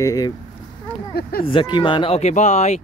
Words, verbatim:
Zakimana. Okay, bye.